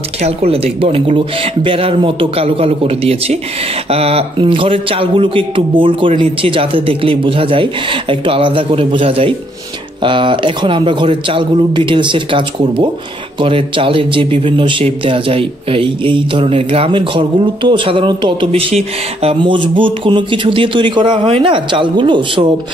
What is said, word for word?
খেয়াল করলে দেখবে অনেকগুলো বেড়ার মতো কালো কালো করে দিয়েছি। ঘরের চালগুলোকে একটু বোল্ড করে নিচ্ছি যাতে দেখলেই বোঝা যায়, একটু আলাদা করে বোঝা যায়। এখন আমরা ঘরের চালগুলোর ডিটেলসের কাজ করব। ঘরের চালের যে বিভিন্ন শেপ দেওয়া যায় এই এই ধরনের গ্রামের ঘরগুলো তো সাধারণত অত বেশি মজবুত কোনো কিছু দিয়ে তৈরি করা হয় না চালগুলো, সো